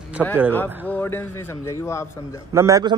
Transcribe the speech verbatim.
सब तेरे लोग। वो ऑडियंस नहीं समझेगी, वो आप समझा ना। मैं